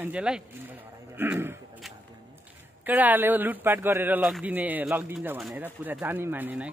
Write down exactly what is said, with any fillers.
मान्छेलाई केटाहरूले लुटपाट गरेर लगिदिने लगिदिन्छ भनेर पुरा जानी मानेन।